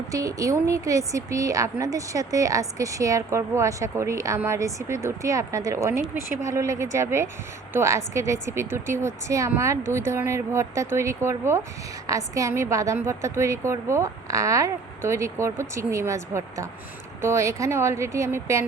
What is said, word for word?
দুটি unique recipe আপনাদের সাথে আজকে শেয়ার করব। আশা করি আমার রেসিপি দুটি আপনাদের অনেক বেশি ভালো লেগে যাবে। তো আজকের রেসিপি দুটি হচ্ছে আমার দুই ধরনের ভর্তা তৈরি করব। আজকে আমি বাদাম ভর্তা তৈরি করব আর তৈরি করব চিংড়ি মাছ ভর্তা। তো এখানে অলরেডি আমি প্যান